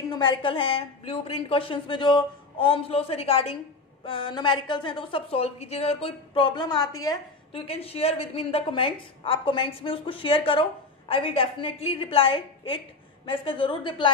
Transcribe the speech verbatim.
Numerical हैं, blueprint questions में जो ओम्स लॉ से रिगार्डिंग न्यूमेरिकल्स हैं तो वो सब सॉल्व कीजिएगा। अगर कोई प्रॉब्लम आती है तो you can share with me in the comments, आप कमेंट्स में उसको शेयर करो, I will definitely reply it, मैं इसका ज़रूर रिप्लाई